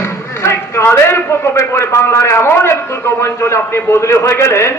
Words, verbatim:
কালের প্রকোপে পড়ে বাংলার এমন এক দুর্গম অঞ্চলে আপনি বদলি হয়ে গেলেন